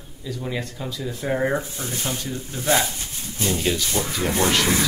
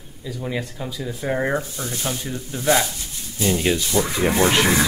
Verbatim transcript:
is when he has to come to the farrier or to come to the vet. And you get his you get horseshoes